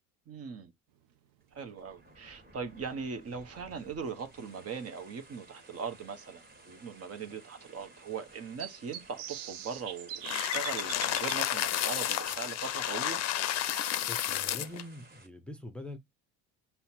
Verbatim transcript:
إمم، حلو أوي. طيب يعني لو فعلًا قدروا يغطّوا المباني أو يبنوا تحت الأرض مثلًا، ويبنوا المباني دي تحت الأرض، هو الناس ينفع تخرج برّه وتشتغل من غير مثلًا ما تتعرّض للإشعاع لفترة طويلة؟ بُص، هم لازم يلبسوا بدل